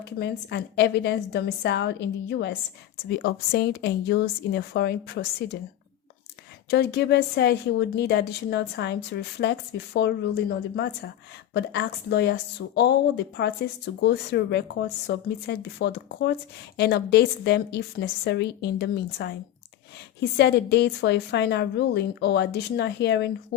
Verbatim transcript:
documents and evidence domiciled in the U S to be obtained and used in a foreign proceeding. Judge Gilbert said he would need additional time to reflect before ruling on the matter, but asked lawyers to all the parties to go through records submitted before the court and update them if necessary in the meantime. He set a date for a final ruling or additional hearing